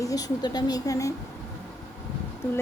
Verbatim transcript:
এই যে সুতোটা আমি এখানে তুলে